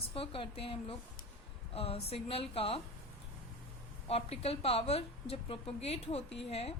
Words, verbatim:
transfer करते हैं हम लोग सिग्नल का, ऑप्टिकल पावर जब प्रोपोगेट होती है